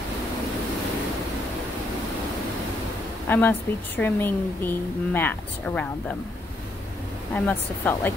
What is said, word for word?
I must be trimming the mat around them. I must have felt like